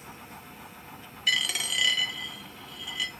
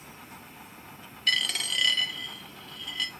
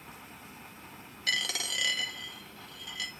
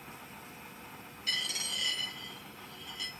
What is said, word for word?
(no speech)